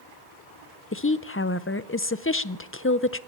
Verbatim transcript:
The heat, however, is sufficient to kill the tree.